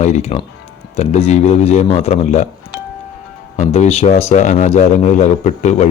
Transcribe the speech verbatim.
ആയിരിക്കണം. തൻ്റെ ജീവിത വിജയം മാത്രമല്ല, അന്ധവിശ്വാസ അനാചാരങ്ങളിൽ അകപ്പെട്ട്